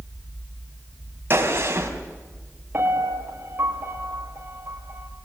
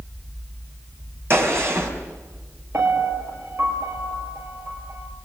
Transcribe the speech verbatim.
(no speech)